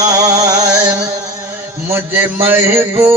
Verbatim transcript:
मुझे महबूब